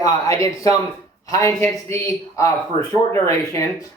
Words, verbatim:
Uh, I did some high intensity uh, for a short duration.